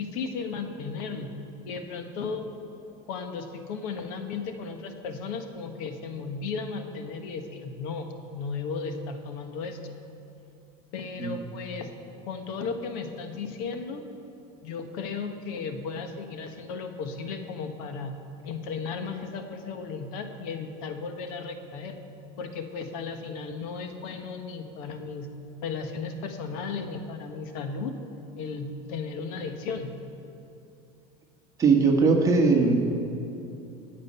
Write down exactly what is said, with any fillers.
difícil mantenerlo. Y de pronto, cuando estoy como en un ambiente con otras personas, como que se me olvida mantener y decir, no, no debo de estar tomando esto. Pero pues, con todo lo que me estás diciendo, yo creo que voy a seguir haciendo lo posible como para entrenar más esa fuerza de voluntad y evitar volver a recaer, porque pues a la final no es bueno ni para mis relaciones personales ni para mi salud el tener una adicción. Sí, yo creo que